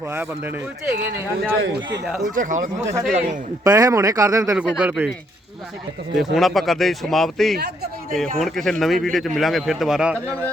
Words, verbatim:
ਆਇਆ ਬੰਦੇ ਨੇ ਕੁਲਚੇ ਹੈਗੇ ਨੇ ਕੁਲਚੇ ਖਾ ਲਓ ਕੁਲਚੇ ਸਹੀ ਲੱਗਦੇ ਪੈਸੇ ਮੋਣੇ ਕਰ ਦੇਣ ਤੈਨੂੰ ਗੂਗਲ ਪੇ ਤੇ ਹੁਣ ਆਪਾਂ ਕਰਦੇ ਸਮਾਪਤੀ ਤੇ ਹੁਣ ਕਿਸੇ ਨਵੀਂ ਵੀਡੀਓ ਚ ਮਿਲਾਂਗੇ ਫਿਰ ਦੁਬਾਰਾ।